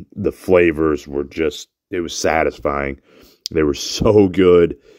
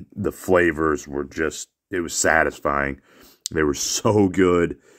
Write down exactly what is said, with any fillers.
the flavors were just, it was satisfying. They were so good.